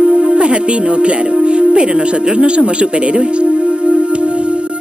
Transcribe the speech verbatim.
Para ti no, claro. Pero nosotros no somos superhéroes.